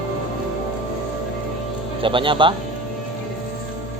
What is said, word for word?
Ucapannya apa?